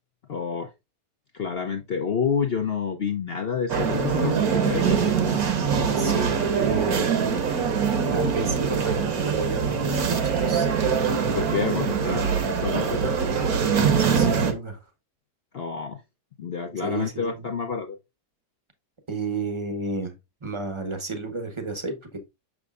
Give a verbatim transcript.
Oh, claramente. Oh, yo no vi nada de ese anime. Sí, tal vez sí lo recuerdo yo. Entonces, Los voy a encontrar totalmente. sí, sin duda. Oh, ya Sí, claramente va a sí. estar más barato. Y más las cien lucas del G T A seis, porque